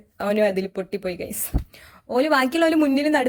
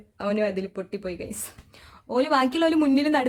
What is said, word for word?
അവനും അതിൽ പൊട്ടിപ്പോയി ഗൈസ്. ഓല് ബാക്കിയുള്ള ഒരു മുന്നിൽ നട